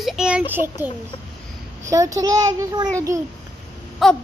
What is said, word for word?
and chickens. So today I just wanted to do a